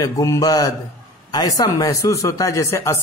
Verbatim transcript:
गुंबद, ऐसा महसूस होता है जैसे